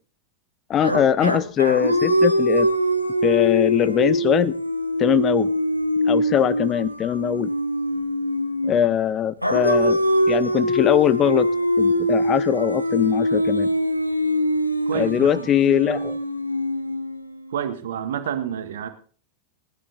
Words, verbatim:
أن- آه، انقص آه، ستة في ال في ال أربعين سؤال، تمام أوي، أو سبعة كمان، تمام أوي. آه ف يعني كنت في الأول بغلط عشرة أو أكتر من عشرة كمان. آه كويس. دلوقتي لا. كويس هو عامة يعني.